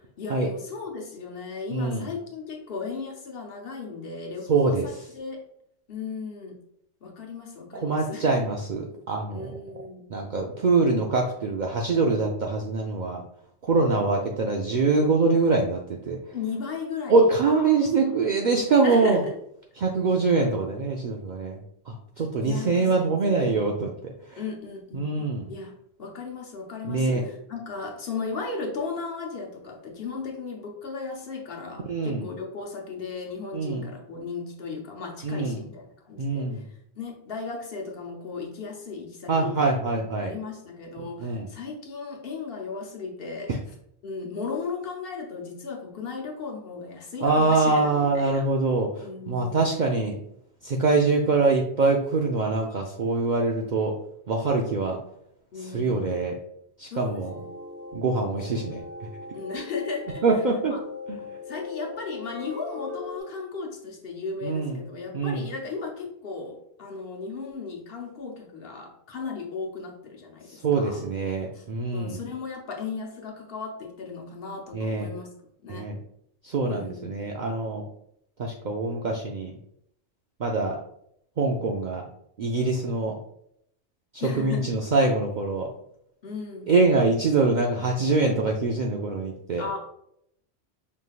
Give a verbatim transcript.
いや、でもはい。そうですよね。今最うん。近結構円安が長いんで、旅そう行です。先で、うーん、わかります、わかります。困っちゃいます。あうの、ーん。なんか、プールのカクテルがはちドルだったはずなのは、コロナを明けたらじゅうごドルぐらいになってて、にばいぐらおい、い。勘弁してくれ。で、しかも、ひゃくごじゅうえんとかでね、いちドルがね。あ、ちょっといやー、にせんえんは飲めない全然。よ、とって。うんうんううん。ん。いや、わかります、わかります。ね。なんか、そのいわゆる東南アジアとかって基本的に物価が安いから、うん。結構旅行先で日本人かうん。らこう人気というか、まあ近いしみうん。たいな感じで、うん。ね、大学生とかもこう行きやすい行きはい、はい、先みたいなはい、はい。ありましたけど、うん。最近円が弱すぎて、うん、もろもろ考えると実は国内旅行の方が安いのかもしれないみああ、なるたいな。ほど。うまあん、確かに世界中からいっぱい来るのはなんかそう言われるとわかる気はするようん、ね。しかそうですもご飯美味しいしね。ね。うんまあ最近やっぱり、まあ、日本もともと観光地として有うん、名ですけど、やっぱりうん。なんか今結構あの日本に観光客がかなり多くなってるじゃないですそうですか。ね。ううん、それん。もやっぱ円安が関わってきてるのかなとか思いね、ますけどね。ね。そうなんですうん。ね。あの、確か大昔にまだ香港がイギリスの植民地の最後の頃、うん。円がいちドルなんかはちじゅうえんとかきゅうじゅうえんの頃に行って、あ、